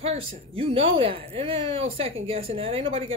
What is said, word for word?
person. You know that. And ain't no second guessing that. Ain't nobody got